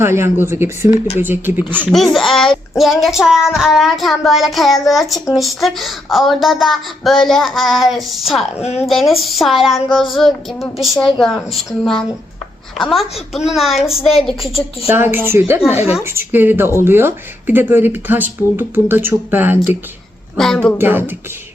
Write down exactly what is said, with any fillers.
salyangozu gibi, sümüklü böcek gibi düşünün. Biz e, yengeç ayağını ararken böyle kayalığa çıkmıştık. Orada da böyle e, deniz salyangozu gibi bir şey görmüştüm ben. Ama bunun aynısı değildi. Küçüktü şöyle. Daha küçüğü değil mi? Hı-hı. Evet, küçükleri de oluyor. Bir de böyle bir taş bulduk. Bunu da çok beğendik. Ben Aldık, buldum. Geldik.